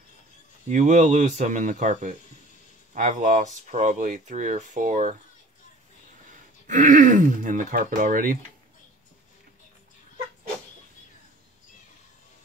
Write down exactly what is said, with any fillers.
You will lose some in the carpet. I've lost probably three or four in the carpet already.